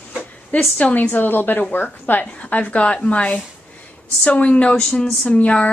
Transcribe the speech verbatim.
This still needs a little bit of work, but I've got my sewing notions, some yarn,